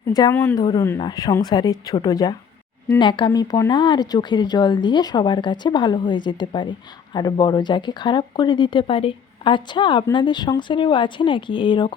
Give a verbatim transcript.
যেমন ধরুন না সংসারের ছোট যা, ন্যাকামিপনা আর চোখের জল দিয়ে সবার কাছে ভালো হয়ে যেতে পারে আর বড় যাকে খারাপ করে দিতে পারে। আচ্ছা, আপনাদের সংসারেও আছে নাকি এইরকম